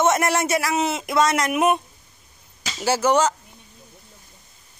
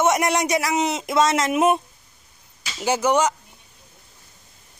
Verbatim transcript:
Gawa na lang dyan ang iwanan mo. Gagawa.